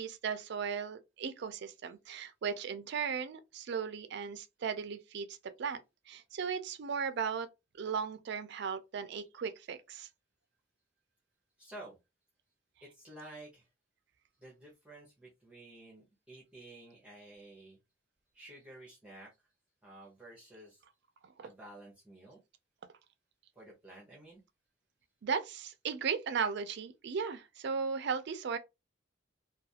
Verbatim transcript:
is the soil ecosystem, which in turn slowly and steadily feeds the plant. So it's more about long term health than a quick fix. So, it's like the difference between eating a sugary snack uh, versus a balanced meal for the plant, I mean. That's a great analogy. Yeah, so healthy soil